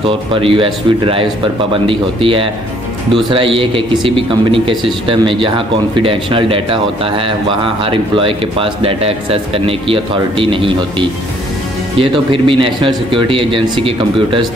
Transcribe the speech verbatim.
तौर पर USB drives पर पाबंदी होती है। दूसरा ये कि किसी भी कंपनी के सिस्टम में जहां कॉन्फिडेंशियल डाटा होता है वहां हर एम्प्लॉय के पास डाटा एक्सेस करने की अथॉरिटी नहीं होती। ये तो फिर भी नेशनल सिक्योरिटी एजेंसी के कंप्यूटर्स